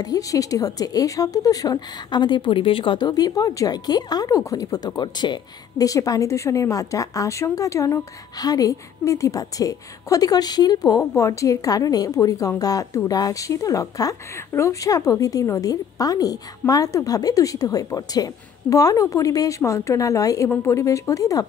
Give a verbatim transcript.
সৃষ্টি হচ্ছে। এই শব্দ দূষণ আমাদের পরিবেশগত বিপর্যয়কে আরও ঘনীভূত করছে। দেশে পানি দূষণের মাত্রা আশঙ্কাজনক হারে বৃদ্ধি পাচ্ছে। ক্ষতিকর শিল্প বর্জ্যের কারণে বুড়িগঙ্গা, তুরাগ, শীতলক্ষা, রূপসা প্রভৃতি নদীর পানি মারাত্মকভাবে দূষিত হয়ে পড়ছে। বন ও পরিবেশ মন্ত্রণালয় এবং পরিবেশ অধিদপ্তর